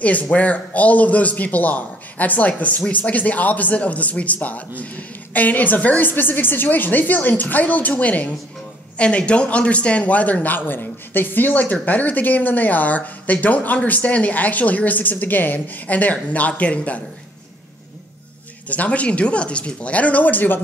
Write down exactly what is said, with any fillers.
is where all of those people are. That's like the sweet spot. Like it's the opposite of the sweet spot. And it's a very specific situation. They feel entitled to winning, and they don't understand why they're not winning. They feel like they're better at the game than they are. They don't understand the actual heuristics of the game, and they are not getting better. There's not much you can do about these people. Like, I don't know what to do about them.